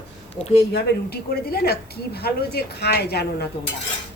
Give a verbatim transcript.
ওকে এইভাবে রুটি করে দিলে না কি ভালো যে খায় জানো না তোমরা।